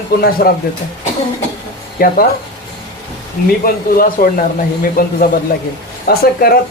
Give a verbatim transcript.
पुन्हा श्राप देतो की आता मी पण तुला सोडणार नाही, मी पण तुझा बदला घेईन. असं करत